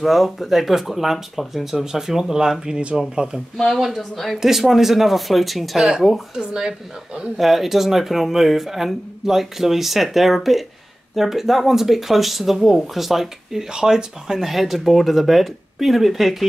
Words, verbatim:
well, but they've both got lamps plugged into them, so if you want the lamp you need to unplug them. My one doesn't open. This one is another floating table. Uh, doesn't open, that one. Uh, it doesn't open or move, and like Louise said, they're a bit, they're a bit, that one's a bit close to the wall because like it hides behind the headboard of the bed, being a bit picky.